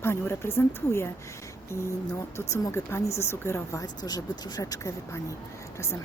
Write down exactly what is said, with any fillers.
Panią reprezentuję. I no, to, co mogę Pani zasugerować, to żeby troszeczkę, wie Pani, czasem